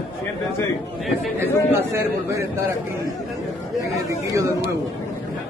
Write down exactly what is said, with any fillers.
Siéntense. Es un placer volver a estar aquí en el Piquillo de nuevo.